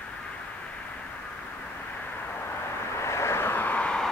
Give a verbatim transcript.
(no speech)